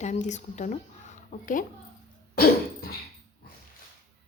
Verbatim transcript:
Time తీసుకుంటాను. Okay,